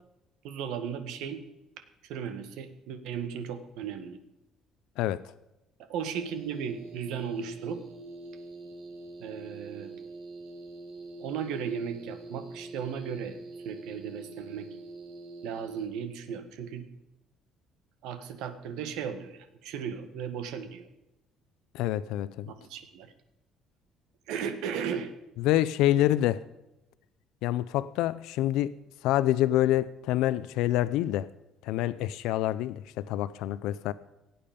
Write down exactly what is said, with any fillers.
buzdolabında bir şey çürümemesi benim için çok önemli. Evet. O şekilde bir düzen oluşturup eee, ona göre yemek yapmak, işte ona göre sürekli evde beslenmek lazım diye düşünüyorum. Çünkü aksi takdirde şey oluyor yani, çürüyor ve boşa gidiyor Evet, evet, evet. bazı şeyler. Ve şeyleri de, ya mutfakta şimdi sadece böyle temel şeyler değil de, temel eşyalar değil de işte tabak, çanak vesaire.